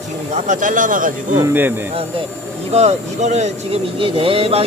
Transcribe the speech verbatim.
지금 아까 잘라놔가지고. 음, 네네. 아, 근데 이거 이거를 지금 이게 네 방이